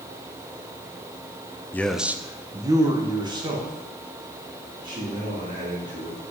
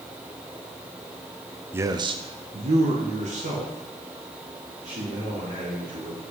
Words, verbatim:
Yes, you're yourself, she went on, adding to it.